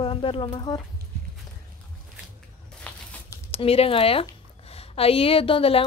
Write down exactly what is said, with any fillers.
puedan verlo mejor. Miren allá. Ahí es donde le han